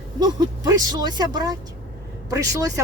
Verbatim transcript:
Ну, прийшлося брати. Прийшлося